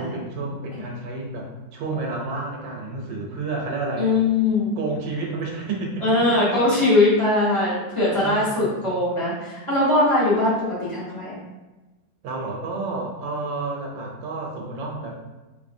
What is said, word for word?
ถึงช่วงเป็นการใช้แบบช่วงเวลาว่างในการอ่านหนังสือเพื่อ เขาเรียกว่าอะไร อืโกม งชีวิต ไม่ใช่ เออ โกงชีวิตได้ เผื่อจะได้สูตรโกงนะ อ้าว แล้วตอนเวลาอยู่บ้านปกติทำอะไรอะ? เราเหรอ ก็ เอ่อ หลัก ๆ ก็สมมุติว่าแบบ